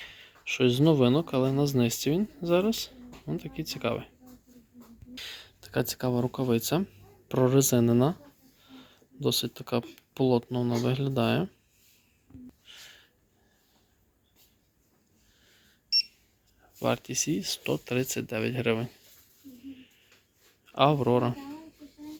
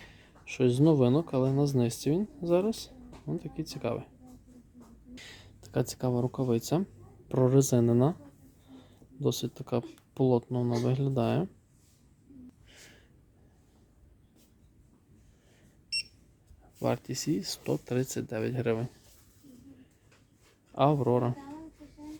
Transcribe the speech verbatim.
Щось з новинок, але на знижці він зараз. Він такий цікавий. Така цікава рукавиця. Прорезинена. Досить така плотно вона виглядає. Вартість її сто тридцять дев'ять гривень. Аврора.